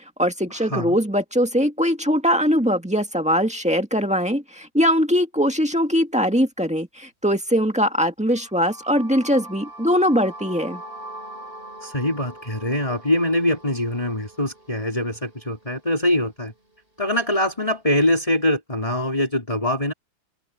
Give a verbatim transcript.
और शिक्षक हाँ, रोज बच्चों से कोई छोटा अनुभव या सवाल शेयर करवाएं या उनकी कोशिशों की तारीफ करें, तो इससे उनका आत्मविश्वास और दिलचस्पी दोनों बढ़ती है। सही बात कह रहे हैं आप। ये मैंने भी अपने जीवन में महसूस किया है, जब ऐसा कुछ होता है, तो ऐसा ही होता है। तो अगर ना क्लास में ना पहले से अगर तनाव या जो दबाव है ना